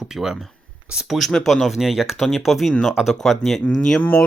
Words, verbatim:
kupiłem. Spójrzmy ponownie, jak to nie powinno, a dokładnie nie może